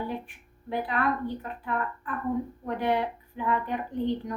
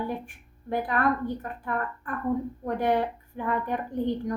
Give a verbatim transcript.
ለች በጣም ይቅርታ፣ አሁን ወደ ክፍለ ሀገር ልሄድ ነው